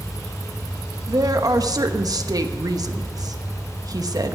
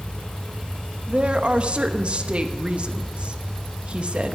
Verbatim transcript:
There are certain state reasons, he said